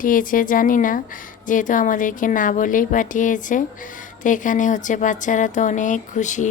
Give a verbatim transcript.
পাঠিয়েছে জানি না, যেহেতু আমাদেরকে না বলেই পাঠিয়েছে। তো এখানে হচ্ছে বাচ্চারা তো অনেক খুশি।